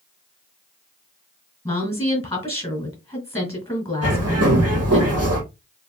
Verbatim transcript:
Momsy and Papa Sherwood had sent it from Glasgow.